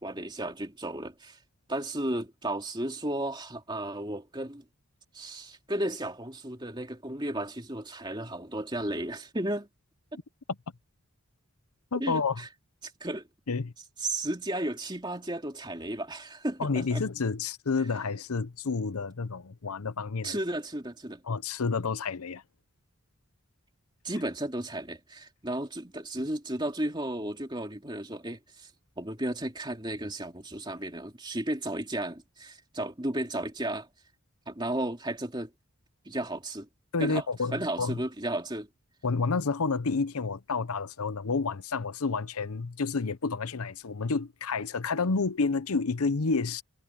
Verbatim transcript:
玩了一下就走了。但是老实说，呃，我跟跟着小红书的那个攻略吧，其实我踩了好多架雷啊。哦，可能诶，十家有七八家都踩雷吧。哦，你你是指吃的还是住的这种玩的方面的？吃的吃的吃的，哦，吃的都踩雷啊。基本上都踩雷。然后最只是直到最后，我就跟我女朋友说：“哎，我们不要再看那个小红书上面的，随便找一家，找路边找一家，啊然后还真的比较好吃，对对，更好，我很好吃，我不是比较好吃。我我那时候呢，第一天我到达的时候呢，我晚上我是完全就是也不懂要去哪里吃，我们就开车开到路边呢，就有一个夜市，